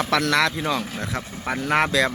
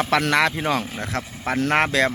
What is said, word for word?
ปันนาพี่น้องนะครับปันนาแบบ